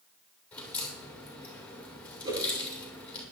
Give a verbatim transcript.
(no speech)